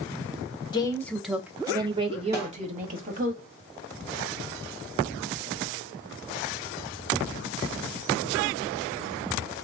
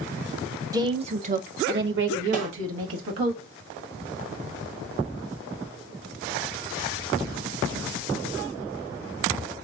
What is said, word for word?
James, who took at any rate a year or two to make his proposal.